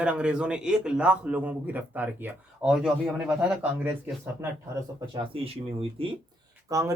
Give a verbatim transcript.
अंग्रेजों ने एक लाख लोगों को गिरफ्तार किया। और जो अभी हमने बताया था कांग्रेस की स्थापना अठारह सौ पचासी ईस्वी में हुई थी। कांग्रेस